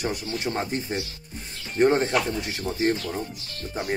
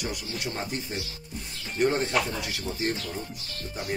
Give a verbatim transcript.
muchos, muchos matices. Yo lo dejé hace muchísimo tiempo, ¿no? Yo también